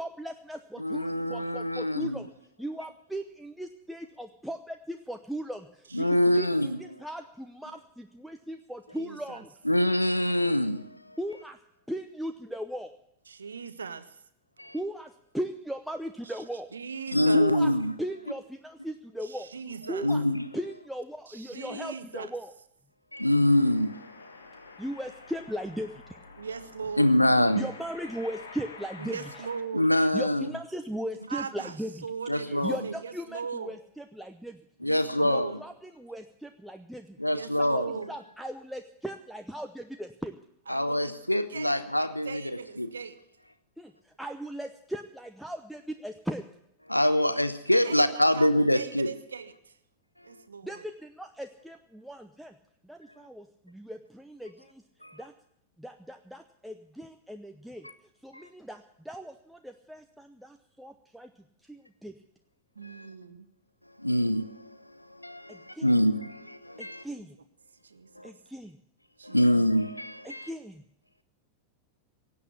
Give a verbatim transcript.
joblessness for too, for, for, for too long. You have been in this stage of poverty for too long. You've been in this hard-to-mouth situation for too long. Mm. Who has pinned you to the wall? Jesus. Who has pinned your marriage to the wall? Jesus. Who has pinned your finances to the wall? Jesus. Who has pinned your, your, your health to the wall? Mm. You escape like David. Yes, Lord. Amen. Your marriage will escape like David. Yes, your finances will escape Absolutely. like David. Yes, your documents yes, will escape like David. Yes, your traveling will escape like David. Yes, Somebody shout, I will escape like how David escaped. I will escape like how David escaped. Hmm. I will escape like how David escaped. I will escape like how David escaped. Yes, Lord. David did not escape once. That is why I was we were praying against that. That, that, that again and again. So meaning that that was not the first time that Saul tried to kill David. Mm. Mm. Again, mm. again, Jesus. again, mm. again.